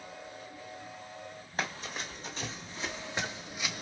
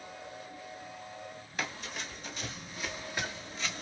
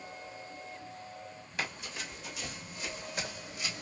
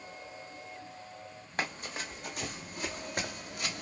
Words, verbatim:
(no speech)